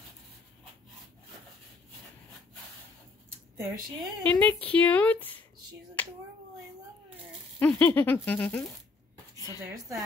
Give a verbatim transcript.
There she is. Isn't it cute? She's adorable. I love her. So there's that.